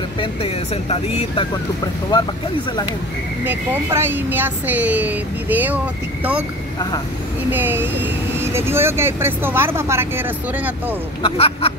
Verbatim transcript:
De repente sentadita con tu Presto Barba, ¿qué dice la gente? Me compra y me hace videos, TikTok. Ajá. Y, me, y, y le digo yo que hay Presto Barba para que restauren a todo.